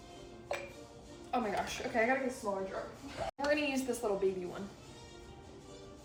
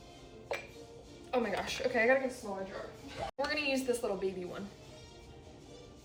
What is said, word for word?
Oh my gosh. Okay, I gotta get a smaller jar. We're gonna use this little baby one.